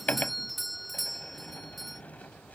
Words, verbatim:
(no speech)